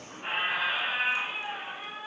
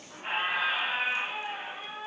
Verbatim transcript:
(no speech)